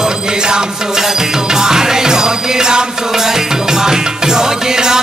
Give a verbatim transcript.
Yogi Ram Surat Kumar, Yogi Ram Surat Kumar, Yogi Ram